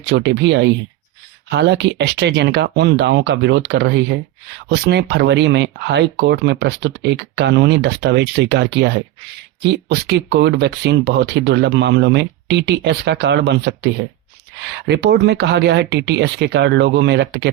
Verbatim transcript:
चोटें भी आई हैं। हालांकि एस्ट्राजेनेका उन दावों का विरोध कर रही है। उसने फरवरी में हाई कोर्ट में प्रस्तुत एक कानूनी दस्तावेज स्वीकार किया है कि उसकी कोविड वैक्सीन बहुत ही दुर्लभ मामलों में टी टी एस का कारण बन सकती है। रिपोर्ट में कहा गया है टी टी एस के कारण लोगों में रक्त के